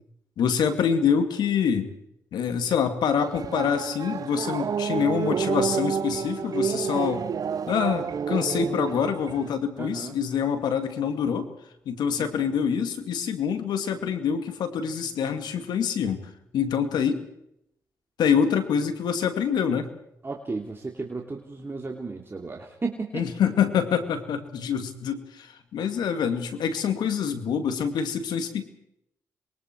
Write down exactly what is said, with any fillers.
Você aprendeu que, é, sei lá, parar por parar assim, você não tinha nenhuma motivação específica, você só, ah, cansei por agora, vou voltar depois. Aham. Isso daí é uma parada que não durou. Então você aprendeu isso. E segundo, você aprendeu que fatores externos te influenciam. Então tá aí, tá aí outra coisa que você aprendeu, né? Ok, você quebrou todos os meus argumentos agora. Justo. Mas é, velho, tipo, é que são coisas bobas, são percepções pequenas